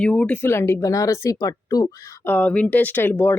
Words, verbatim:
beautiful అండి బనారసి పట్టు vintage style border